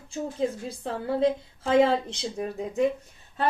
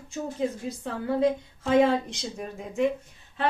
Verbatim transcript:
çoğu kez bir sanma ve hayal işidir dedi. Her